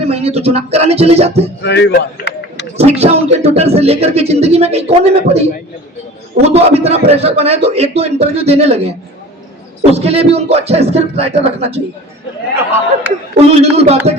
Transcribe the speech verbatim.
महीने तो चुनाव कराने चले जाते। शिक्षा उनके ट्विटर से लेकर के जिंदगी में कहीं कोने में पड़ी। वो तो अब इतना प्रेशर बनाए तो एक दो इंटरव्यू देने लगे, उसके लिए भी उनको अच्छा स्क्रिप्ट राइटर रखना चाहिए। उलूल जुलूल बातें